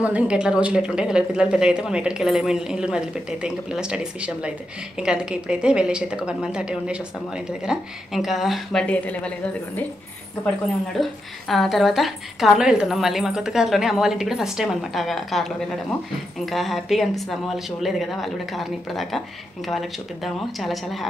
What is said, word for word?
ముందు ఇంకా ఎట్లా రోజులు ఎట్లుంటాయి తెలియదు. పిల్లలు పెద్ద అయితే మనం ఎక్కడికి వెళ్ళలేము, ఇల్లు వదిలిపెట్టి అయితే ఇంకా పిల్లల స్టడీస్ విషయంలో అయితే ఇంకా అందుకే ఇప్పుడైతే వెళ్ళేసి అయితే ఒక వన్ మంత్ అటే ఉండేసి వస్తాము వాళ్ళ ఇంటి దగ్గర. ఇంకా బండి అయితే లేవలేదు, అదిగోండి ఇంకా పడుకొని ఉన్నాడు. తర్వాత కార్లో వెళ్తున్నాం మళ్ళీ, మా కొత్త కార్లోనే. అమ్మ వాళ్ళ ఇంటికి కూడా ఫస్ట్ టైం అనమాట కార్లో వెళ్ళడము. ఇంకా హ్యాపీగా అనిపిస్తుంది, అమ్మ వాళ్ళు చూడలేదు కదా వాళ్ళు కూడా కార్ని ఇప్పటిదాకా. ఇంకా వాళ్ళకి చూపిద్దాము, చాలా చాలా హ్యాపీ